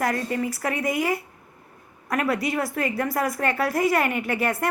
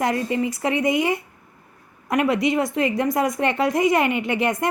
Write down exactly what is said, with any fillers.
સારી રીતે મિક્સ કરી દઈએ અને બધી જ વસ્તુ એકદમ સરસ ક્રેકલ થઈ જાય ને એટલે ગેસને